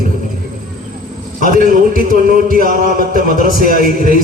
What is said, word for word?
അതിന് നൂറ്റി തൊണ്ണൂറ്റി ആറാമത്തെ മദ്രസയായി